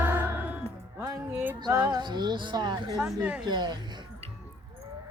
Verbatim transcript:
Sahilde